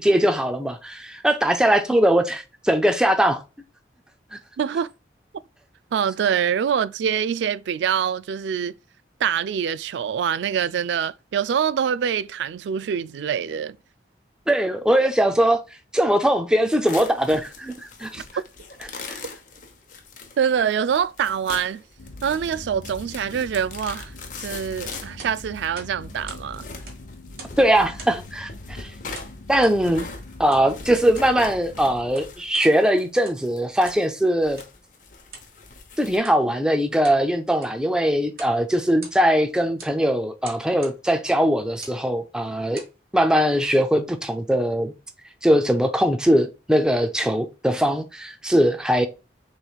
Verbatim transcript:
接就好了嘛。那打下来痛的我整整个吓到。哦，对，如果接一些比较就是大力的球，哇，那个真的有时候都会被弹出去之类的。对，我也想说这么痛，别人是怎么打的？真的，有时候打完，然后那个手肿起来，就会觉得哇，就是下次还要这样打吗？对呀、啊，但啊、呃，就是慢慢呃学了一阵子，发现是是挺好玩的一个运动啦。因为呃，就是在跟朋友呃朋友在教我的时候，呃，慢慢学会不同的就怎么控制那个球的方式，还